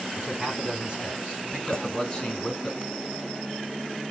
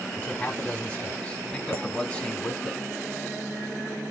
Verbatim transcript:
He took half a dozen steps, picked up the bloodstained whip